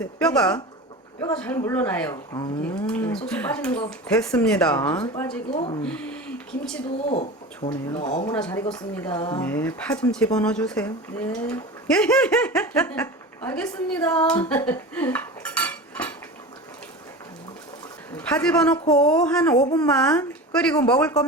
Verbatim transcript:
뼈가 뼈가 잘 물러나요. 음. 쏙쏙 빠지는 거 됐습니다. 쏙쏙 빠지고 음. 김치도 좋네요. 너무나 잘 익었습니다. 네, 파 좀 집어넣어 주세요. 네. 알겠습니다. 파 집어넣고 한 오 분만 끓이고 먹을 겁니다.